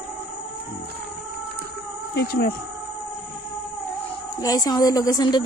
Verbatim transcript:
guys আমাদের লোকেশনটা